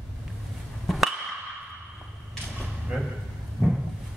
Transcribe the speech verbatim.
Good.